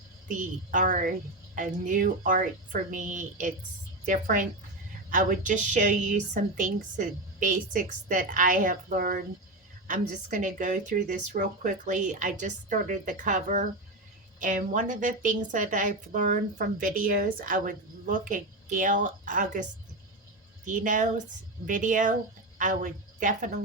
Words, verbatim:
the are a new art for me. It's different. I would just show you some things that basics that I have learned. I'm just going to go through this real quickly. I just started the cover, and one of the things that I've learned from videos, I would look at Gail Augustino's video. I would definitely